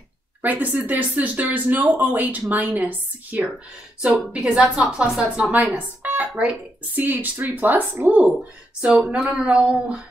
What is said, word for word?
right? This is, there's, there's, there is no OH minus here. So, because that's not plus, that's not minus, right? C H three plus, ooh. So, no, no, no, no.